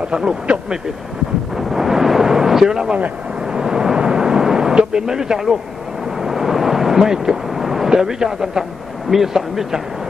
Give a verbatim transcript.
ทั้งลูกจบไม่เป็นเสียเวลาว่าไงจบเป็นไหมวิชาลูกไม่จบแต่วิชาทางธรรมมีสามวิชา